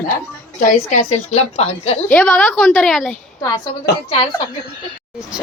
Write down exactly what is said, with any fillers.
Choice काय असेल त्याला पागल. हे बघा कोणतरी आलंय तो असं बोलतो चार सांगत.